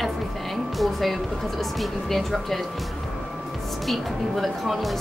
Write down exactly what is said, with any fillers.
everything. Also, because it was Speak and Fully Interrupted, speak for people that can't always